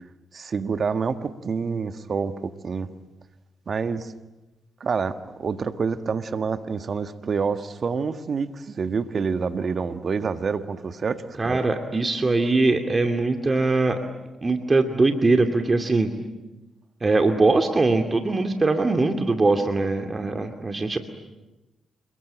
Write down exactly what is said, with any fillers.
segurar mais um pouquinho, só um pouquinho. Mas, cara, outra coisa que tá me chamando a atenção nesses playoffs são os Knicks. Você viu que eles abriram dois a zero contra o Celtics, cara? Cara, isso aí é muita, muita doideira, porque assim, é, o Boston, todo mundo esperava muito do Boston, né? A, a- a gente